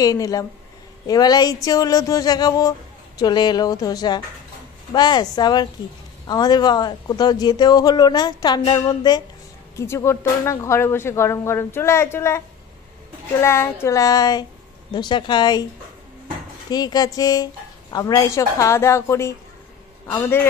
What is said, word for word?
খেয়ে নিলাম। এবেলায় ইচ্ছে হলো ধোসা খাবো, চলে এলো ধোসা, ব্যাস। আবার কি, আমাদের কোথাও যেতেও হলো না, ঠান্ডার মধ্যে কিছু করতে হলো না, ঘরে বসে গরম গরম চলে আয় চলে আয় চলে আয় চলে আয় ধোসা খাই। ঠিক আছে, আমরা এইসব খাওয়া দাওয়া করি। আমাদের